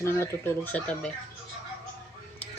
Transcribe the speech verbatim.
na natutulog sa tabi.